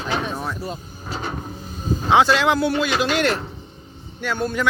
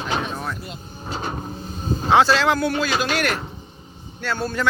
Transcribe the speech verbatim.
น้อยเอาแสดงว่ามุมกูอยู่ตรงนี้ดิเนี่ยมุมใช่ไหม